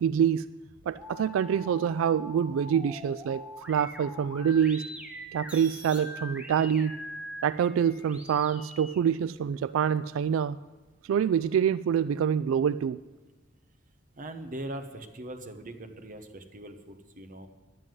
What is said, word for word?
idlis. But other countries also have good veggie dishes like falafel from Middle East, caprese salad from Italy, ratatouille from France, tofu dishes from Japan and China. Slowly, vegetarian food is becoming global too. And there are festivals, every country has festival foods, you know.